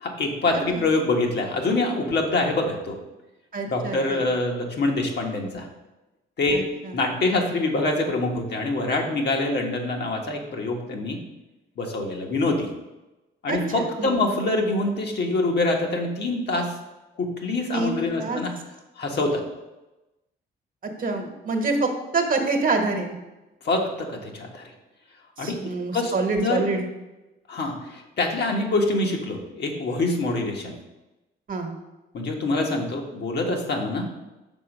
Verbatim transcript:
हा एक पात्री प्रयोग बघितला. अजूनही उपलब्ध आहे बघा तो. अच्छा, डॉक्टर अच्छा. अ, लक्ष्मण देशपांडेंचा. ते अच्छा. नाट्यशास्त्री विभागाचे प्रमुख होते आणि "वऱ्हाड निघाले लंडनला" नावाचा एक प्रयोग त्यांनी बसवलेला विनोदी. आणि अच्छा. फक्त हां. मफलर घेऊन ते स्टेजवर उभे राहतात आणि तीन तास कुठलीही तीन सामग्री नसताना तास? हसवतात. अच्छा. म्हणजे फक्त कथेच्या आधारे? फक्त कथेच्या आधारे. आणि हं. इतकं सॉलिड, सुंदर सॉलिड. हां. त्यातल्या अनेक गोष्टी मी शिकलो. एक व्हॉईस मॉड्युलेशन. हां. म्हणजे तुम्हाला सांगतो बोलत असताना ना